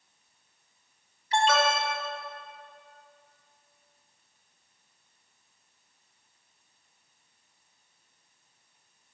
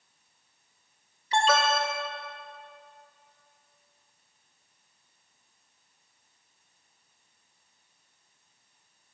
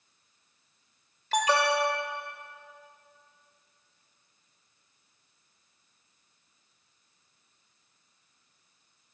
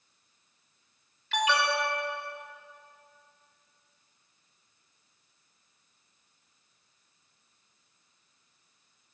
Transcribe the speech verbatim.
(no speech)